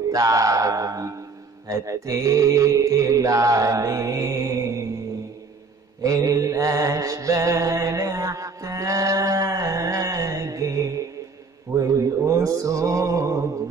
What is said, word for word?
तावी اتكل عليه الاشبال احتاجي والاسود